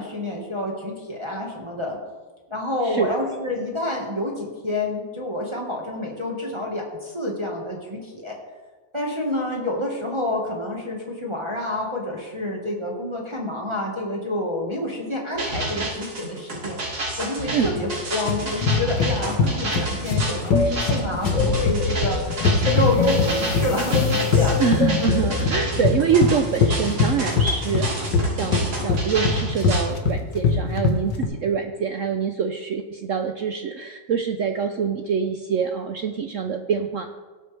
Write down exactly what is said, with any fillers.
训练需要举铁啊什么的。然后我是。要是一旦有几天，就我想保证每周至少两次这样的举铁，但是呢，有的时候可能是出去玩儿啊，或者是这个工作太忙啊，这个就没有时间安排这个举铁的时间，我就会特别慌，就是觉得哎呀，会不会哪天可能没空啊，会不会这个这肉给我不吃了，这样。对，因为运动本身当然是啊，像像无论是社交软件上，还有您自己的软件，还有您所学习到的知识，都是在告诉你这一些哦身体上的变化。